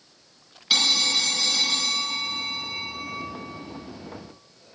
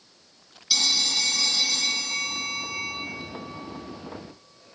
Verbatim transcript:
(no speech)